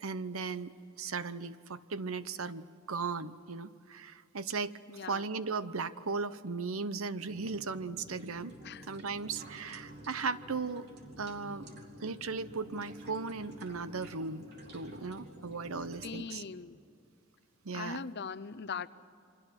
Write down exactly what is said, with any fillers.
and then suddenly forty minutes are gone, you know. It's like Yeah. falling into a black hole of memes and reels on Instagram. Sometimes I have to uh, literally put my phone in another room to, you know, avoid all these things. Same. I Yeah. have done that